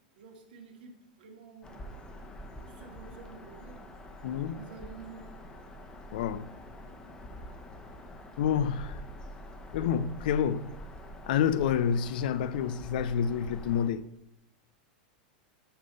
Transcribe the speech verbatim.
Genre, c'était une équipe vraiment ceux dans les années, Mhm. les années mille. Wow. Bon, mais bon, frérot, un autre euh, sujet Mbappé aussi, c'est ça que je voulais, je voulais te demander.